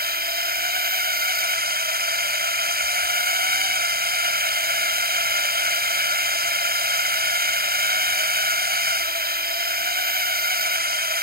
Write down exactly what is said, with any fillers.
(no speech)